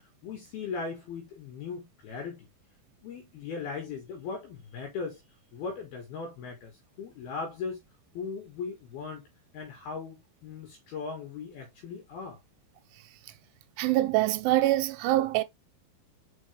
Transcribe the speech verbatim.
we see life with new clarity. We realizes that what matters, what does not matters, who loves us, who we want, and how mm, strong we actually are. And the best part is how